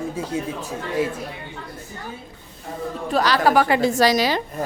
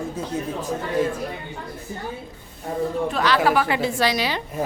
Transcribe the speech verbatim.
দেখিয়ে দিচ্ছি, এই যে একটু আঁকা বাঁকা ডিজাইনের।